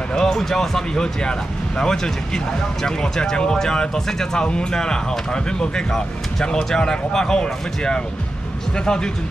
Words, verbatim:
好，阮椒我三味好食啦，来我招一斤，姜五只，姜五只，大细只炒粉粉啦吼，大家品无计较，姜五只来五百块有人要食无？这套就真。